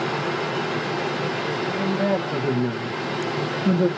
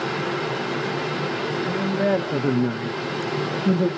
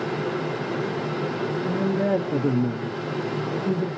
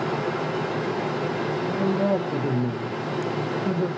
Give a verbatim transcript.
Roberto Fernandes.